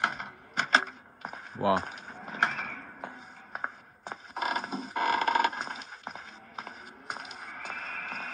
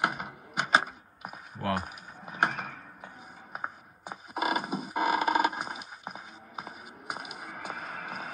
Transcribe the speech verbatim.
Wow.